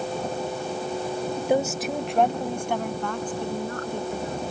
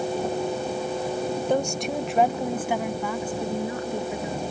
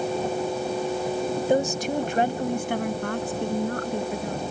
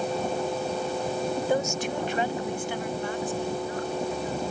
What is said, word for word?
Those two dreadfully stubborn foxes would not be forgotten.